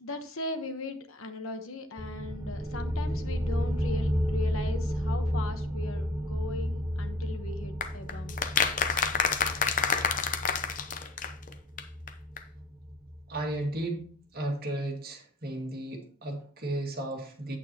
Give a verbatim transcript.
That's a vivid analogy, and uh, sometimes we don't real, realize how fast we are going until we hit a bump. I did uh, trudge in the uh, case of the